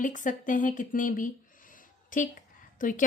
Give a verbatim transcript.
लिख सकते हैं कितने भी, ठीक। तो क्या